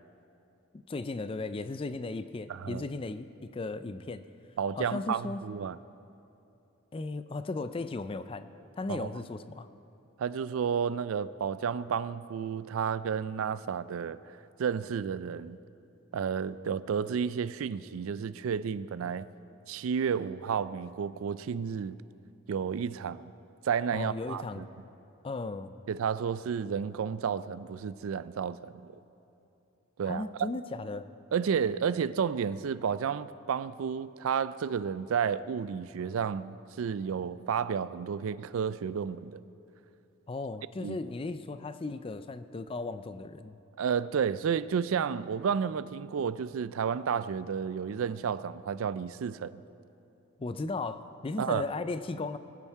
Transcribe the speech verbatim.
最近的对不对？也是最近的一片，嗯、也是最近的一一个影片。岛江帮夫啊。哎，哦，这个我这一集我没有看，它内容是说什么、啊？他就说那个宝江帮夫他跟 NASA 的认识的人，呃，有得知一些讯息，就是确定本来七月五号美国国庆日有一场灾难要、哦、有一场，嗯，而且他说是人工造成，不是自然造成的。对啊，啊真的假的？而且而且重点是宝江帮夫他这个人在物理学上是有发表很多篇科学论文的。哦，就是你的意思说他是一个算德高望重的人？呃，对，所以就像我不知道你有没有听过，就是台湾大学的有一任校长，他叫李世成。我知道，李世成的爱练气功啊。